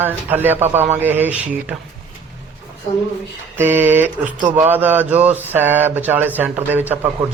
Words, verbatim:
ਥੱਲੇ ਆਪਾਂ ਪਾਵਾਂਗੇ ਇਹ ਸ਼ੀਟ ਤੇ ਉਸ ਤੋਂ ਬਾਅਦ ਜੋ ਸੈ ਵਿਚਾਲੇ ਸੈਂਟਰ ਦੇ ਵਿੱਚ ਆਪਾਂ